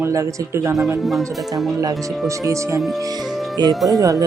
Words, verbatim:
কেমন লাগছে একটু জানাবেন, মাংসটা কেমন লাগছে কষিয়েছি আমি। এরপরে জল